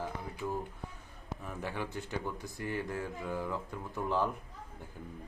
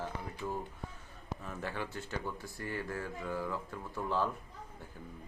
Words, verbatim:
আমি একটু দেখানোর চেষ্টা করতেছি। এদের রক্তের মতো লাল, দেখেন